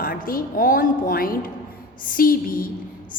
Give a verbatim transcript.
are the on point C B